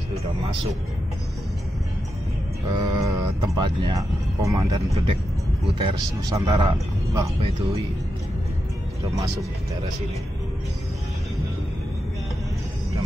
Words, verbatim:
Sudah masuk eh, tempatnya Komandan Pedek U T R Nusantara Mbah Bedowi. Sudah masuk ke daerah sini.